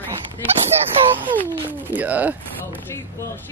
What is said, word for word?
Yeah. Oh, she, well, she